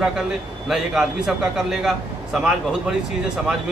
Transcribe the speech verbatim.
कर ले, ना एक आदमी सबका कर लेगा। समाज बहुत बड़ी चीज़ है, समाज में